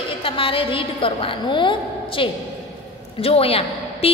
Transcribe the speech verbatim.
એ તમારે રીડ કરવાનું છે. જો અહીંયા ટી